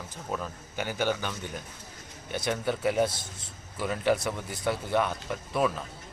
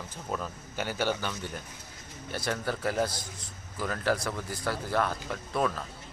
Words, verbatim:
आमच्या पोराने त्याने त्याला दम दिला. याच्यानंतर कैलास गोरंट्यालसोबत दिसला तुझ्या हातपाय तोडणार.